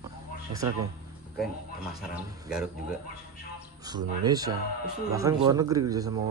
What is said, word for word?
Ekstraknya? Kan pemasarannya Garut juga. Seluruh Indonesia. Bahkan luar negeri kerja sama